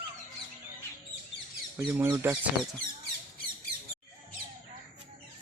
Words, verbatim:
ওই যে ময়ূর ডাকছে হয়তো।